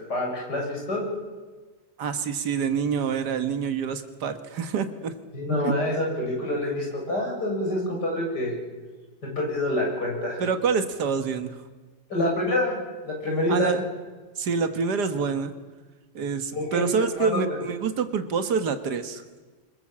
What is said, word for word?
Park, ¿la has visto? Ah, sí, sí, de niño era el niño Jurassic Park. Sí, no, a esa película la he visto tantas veces, compadre, que he perdido la cuenta. Pero ¿cuál estabas viendo? La primera, la Ah, primerita, la... Sí, la primera es buena. Es... ¿con qué Pero ¿sabes qué? Mi, recuerdo mi te... gusto culposo es la tres.